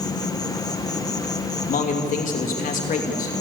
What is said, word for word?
Among other things, in this past pregnancy,